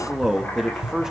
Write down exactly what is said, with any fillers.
slow, but at first